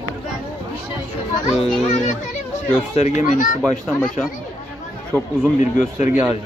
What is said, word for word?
Ee, gösterge menüsü baştan başa çok uzun bir gösterge harcı.